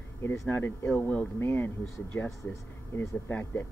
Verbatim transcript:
It is not an ill-willed man who suggests this. It is the fact that